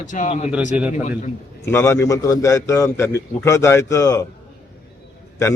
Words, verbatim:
निमंत्रण दिलं, मला निमंत्रण द्यायचं, त्यांनी कुठं जायचं